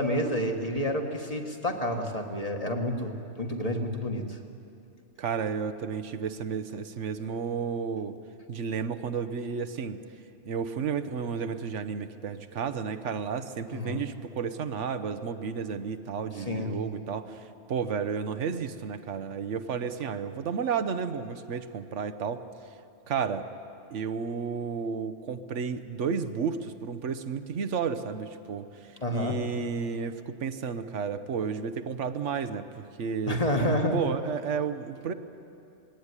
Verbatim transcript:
mesa, ele era o que se destacava, sabe? Era muito, muito grande, muito bonito. Cara, eu também tive esse mesmo, esse mesmo dilema quando eu vi, assim, eu fui em uns eventos de anime aqui perto de casa, né, e cara, lá sempre vende, tipo, colecionáveis, mobílias ali e tal, de Sim. jogo e tal. Pô, velho, eu não resisto, né, cara? Aí eu falei assim, ah, eu vou dar uma olhada, né, vou simplesmente comprar e tal. Cara, eu comprei dois bustos por um preço muito irrisório, sabe? Tipo, uhum. e eu fico pensando, cara, pô, eu devia ter comprado mais, né? Porque, pô, é, é o, o preço